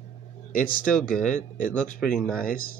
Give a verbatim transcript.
it's still good. It looks pretty nice.